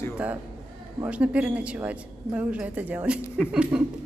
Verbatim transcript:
Да, можно переночевать. Мы уже это делали.